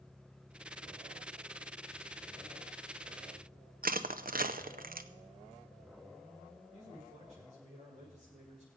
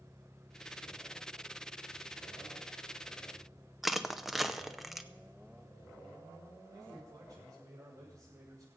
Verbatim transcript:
There's only four chains, so we are legislators.